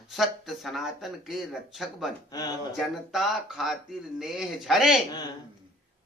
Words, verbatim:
सत्य सनातन के रक्षक बन, जनता खातिर नेह झरे,